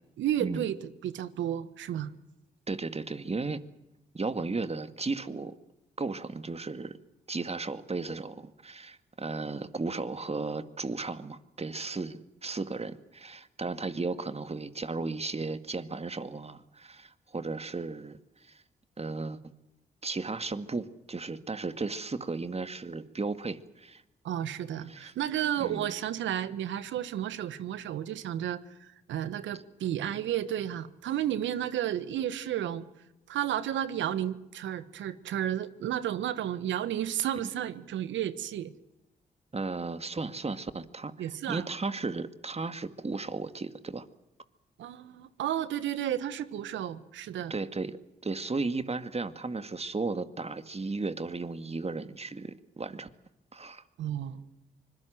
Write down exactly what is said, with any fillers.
乐队的比较多是吗？对对对对，因为摇滚乐的基础构成就是吉他手、贝斯手、呃鼓手和主唱嘛，这四四个人。当然，他也有可能会加入一些键盘手啊，或者是呃其他声部，就是但是这四个应该是标配。哦，是的，那个我嗯想起来，你还说什么手什么手，我就想着，呃，那个彼岸乐队哈，他们里面那个叶世荣，他拿着那个摇铃，哧儿哧儿哧儿的那种那种摇铃，算不算一种乐器？呃，算算算，他也算。因为他是他是鼓手，我记得对吧？哦哦，对对对，他是鼓手，是的。对对对，所以一般是这样，他们是所有的打击乐都是用一个人去完成。哦，